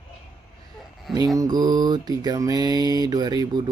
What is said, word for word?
Minggu tiga Mei dua ribu dua puluh